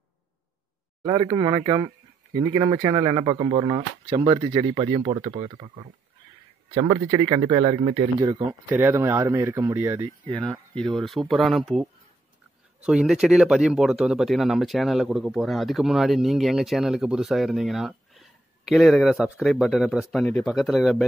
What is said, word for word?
எல்லாருக்கும் வணக்கம். இன்றைக்கி நம்ம சேனல் என்ன பார்க்க போகிறோன்னா, செம்பருத்தி செடி பதியம் போடுறது பக்கத்தை பார்க்குறோம். செம்பருத்தி செடி கண்டிப்பாக எல்லாருக்குமே தெரிஞ்சிருக்கும், தெரியாதவங்க யாருமே இருக்க முடியாது. ஏன்னா இது ஒரு சூப்பரான பூ. ஸோ இந்த செடியில் பதியம் போடுறது வந்து பார்த்திங்கன்னா நம்ம சேனலில் கொடுக்க போகிறேன். அதுக்கு முன்னாடி நீங்கள் எங்கள் சேனலுக்கு புதுசாக இருந்தீங்கன்னா கீழே இருக்கிற சப்ஸ்கிரைப் பட்டனை ப்ரெஸ் பண்ணிவிட்டு பக்கத்தில் இருக்கிற பெல்